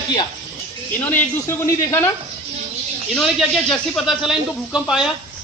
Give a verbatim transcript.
किया इन्होंने एक दूसरे को नहीं देखा ना, इन्होंने क्या किया, जैसे पता चला इनको भूकंप आया